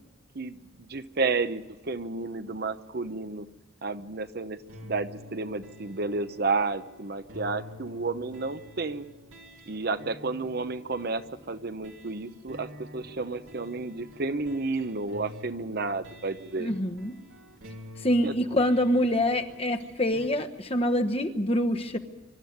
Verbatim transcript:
que difere do feminino e do masculino, a, nessa necessidade extrema de se embelezar, de se maquiar, que o homem não tem. E até quando um homem começa a fazer muito isso, as pessoas chamam esse homem de feminino ou afeminado, vai dizer. Uhum. Sim, e quando a mulher é feia, chama ela de bruxa.